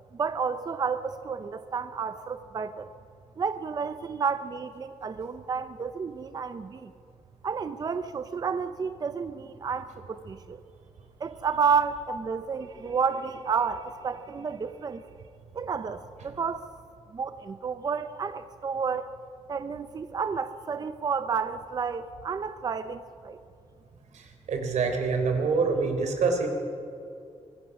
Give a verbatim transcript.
but also help us to understand ourselves better. Like realizing that needing alone time doesn't mean I'm weak, and enjoying social energy doesn't mean I'm superficial. It's about embracing what we are, respecting the difference in others, because both introvert and extrovert tendencies are necessary for a balanced life and a thriving society. Exactly, and the more we discuss it,